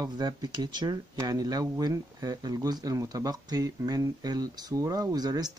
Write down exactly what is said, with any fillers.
of the picture يعني لون الجزء المتبقي من الصورة، و the rest